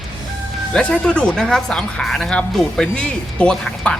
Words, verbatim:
และใช้ตัวดูดนะครับสามขานะครับดูดไปที่ตัวถังปัด